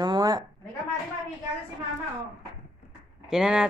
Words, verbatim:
Ano mo nga? Halika, Marimar. Higa na si Mama, oh. Kina natin.